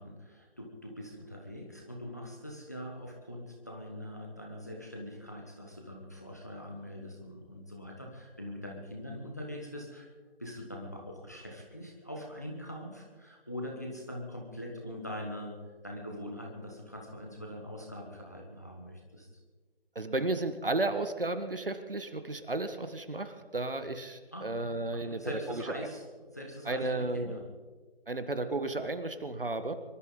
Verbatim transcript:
Ähm, du du bist unterwegs und du machst es ja aufgrund deiner deiner Selbstständigkeit, dass du dann Vorsteuer anmeldest und und so weiter. Wenn du mit deinen Kindern unterwegs bist, bist du dann aber auch geschäftlich auf Einkauf oder geht's dann komplett um deine deine Gewohnheiten, dass du Transparenz über dein Ausgabenverhalten haben möchtest? Also, bei mir sind alle Ausgaben geschäftlich, wirklich alles, was ich mache, da ich, äh, Ah, okay. eine Selbst das pädagogische Ei Reis selbst das Reisen mit den Kindern? eine eine pädagogische Einrichtung habe